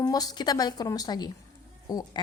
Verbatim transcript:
Rumus, kita balik ke rumus lagi. U